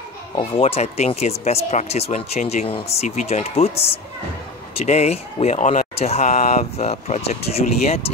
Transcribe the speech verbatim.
of what I think is best practice when changing C V joint boots. Today we are honored to have uh, Project Juliet